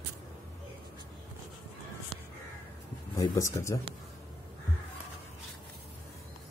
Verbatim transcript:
भाई बस कर जा।